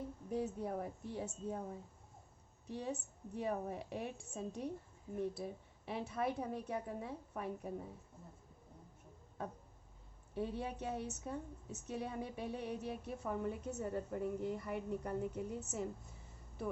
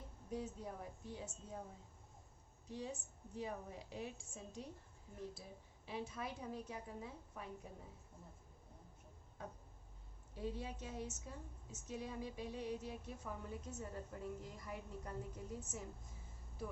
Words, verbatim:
Base दिया हुआ है, पी एस दिया हुआ है, पी एस दिया हुआ है एट सेंटीमीटर एंड हाइट हमें क्या करना है, फाइंड करना है। अब एरिया क्या है इसका, इसके लिए हमें पहले एरिया के फॉर्मूले की ज़रूरत पड़ेंगे हाइट निकालने के लिए। सेम तो